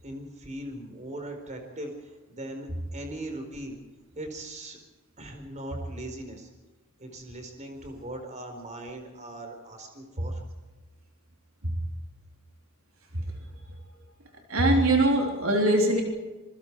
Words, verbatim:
in feel more attractive than any routine. It's not laziness, it's listening to what our mind are asking for. And you know, uh, listening